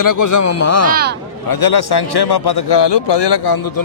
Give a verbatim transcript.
కోసం అమ్మా ప్రజల సంక్షేమ పథకాలు ప్రజలకు అందుతున్నాయి.